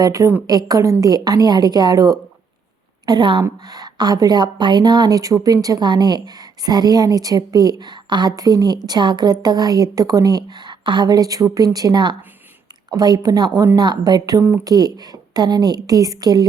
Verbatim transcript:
Bedroom ఎక్కడుంది అని అడిగాడు. రామ్ ఆవిడ పైన అని చూపించగానే సరే అని చెప్పి ఆద్విని జాగ్రత్తగా ఎత్తుకొని ఆవిడ చూపించిన వైపున ఉన్న బెడ్రూమ్కి తనని తీసుకెళ్ళి